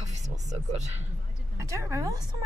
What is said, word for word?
Coffee smells so good. I don't remember last time